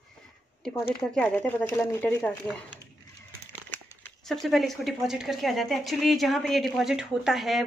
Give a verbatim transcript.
Deposit करके आ जाते हैं, पता चला मीटर ही काट गया। सबसे पहले इसको डिपॉजिट करके आ जाते हैं। एक्चुअली जहाँ पे ये डिपॉजिट होता है